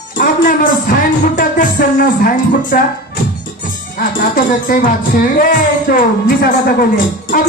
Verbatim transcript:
আপনি আমার সাইনবোর্ডটা দেখছেন না? সাইনবোর্ডটা তা তো দেখতেই পাচ্ছি। এই তো মিছা কথা বলে